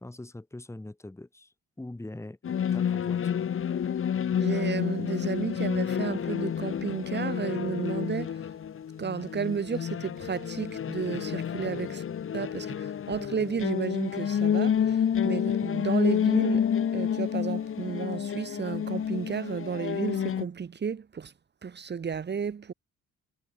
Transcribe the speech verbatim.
Je pense que ce serait plus un autobus ou bien ta propre voiture. J'ai euh, des amis qui avaient fait un peu de camping-car et je me demandais dans quelle mesure c'était pratique de circuler avec ça. Parce que entre les villes, j'imagine que ça va, mais dans les villes, euh, tu vois, par exemple, moi en Suisse, un camping-car euh, dans les villes, c'est compliqué pour, pour se garer, pour